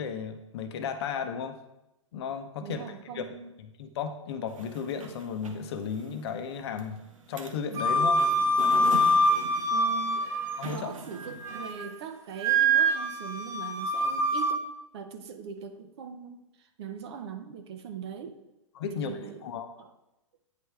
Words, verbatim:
về mấy cái data đúng không? Nó nó Đúng thiên về rồi, cái việc không mình import import một cái thư viện xong rồi mình sẽ xử lý những cái hàm trong cái thư viện đấy đúng không? ừm, Nó hỗ trợ. nó sử dụng về các cái import function nhưng mà nó sẽ ít ấy. Và thực sự thì tôi cũng không nắm rõ lắm về cái phần đấy. Có biết nhiều về nhưng mà SQL không?